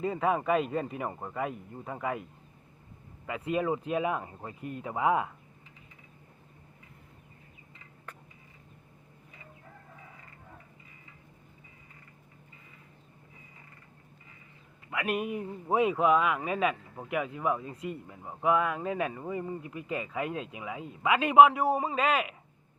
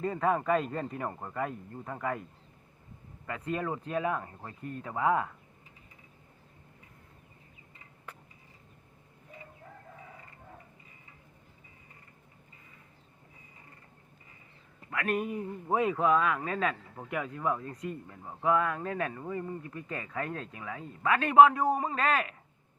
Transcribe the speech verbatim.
เดินทางไกลเพื่อนพี่น้องข่อยไกลอยู่ทางไกลกะเสียรถเสียล่างให้ข่อยขี่แต่บ้าบัดนี้เว้ยข้ออ้างแน่นั่นพวกเจ้าสิเว้าจังซี่แม่นบ่ข้ออ้างแน่นั่นเว้ยมึงสิไปแก้ไขได้จังไดบัดนี้บ่อนอยู่มึงเด้